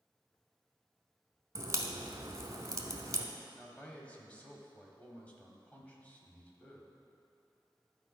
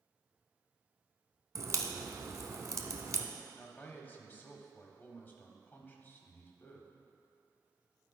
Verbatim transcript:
Narvaez himself lay almost unconscious in his berth.